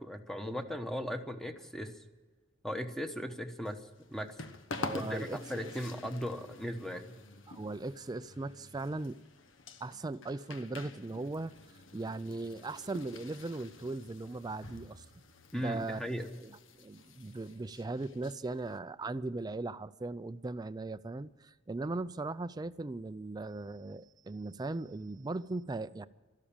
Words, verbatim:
فعموما هو الايفون اكس اس، هو اكس اس واكس اكس ماكس ماكس هو دايما اكتر الاكس اتنين عدوا نزلوا يعني. هو الاكس اس ماكس فعلا احسن ايفون لدرجه ان هو يعني احسن من احداشر وال12 اللي هم بعديه اصلا. امم دي حقيقة. ب- بشهاده ناس يعني عندي بالعيله حرفيا قدام عينيا، فاهم. انما انا بصراحه شايف ان ال- ان فاهم ال- برضه انت يعني